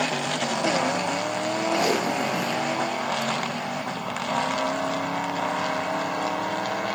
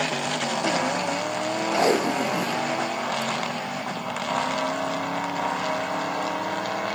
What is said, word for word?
(no speech)